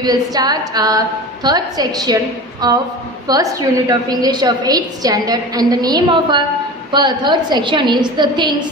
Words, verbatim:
We will start our third section of first unit of English of eighth standard, and the name of our third section is the things